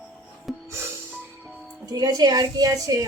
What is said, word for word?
ঠিক আছে, আর কি আছে?